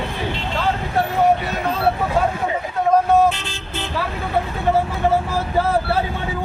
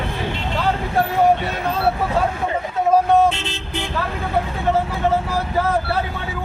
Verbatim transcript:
ಕಾರ್ಮಿಕ ವಿರೋಧಿ ನಾಲ್ಕು ಕಾರ್ಮಿಕ ಸಂಹಿತೆಗಳನ್ನು ಕಾರ್ಮಿಕ ಸಂಹಿತೆಗಳನ್ನು ಜಾರಿ ಮಾಡಿರುವ